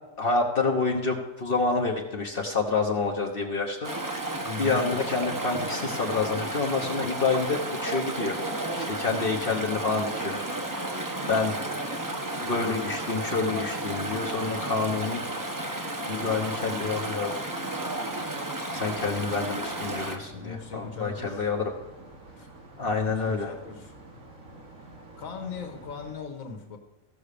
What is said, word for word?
hayatları boyunca bu zamanı beklemişler. Sadrazam olacağız diye bu yaşta. Bir anda da kendi kankisini sadrazam ediyor. Ondan sonra İbrahim de uçuyor gidiyor. İşte kendi heykellerini falan dikiyor. Ben böyle güçlüyüm, şöyle güçlüyüm diyor. Sonra Kanuni İbrahim'i kendine alıyor. Sen kendini benden üstün görüyorsun diye. Sonra kelleyi alırım. Aynen öyle. Kaan ne, Kaan ne olurmuş bu?